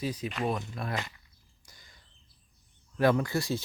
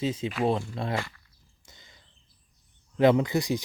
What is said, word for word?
สี่สิบโวลต์นะครับแล้วมันคือสี่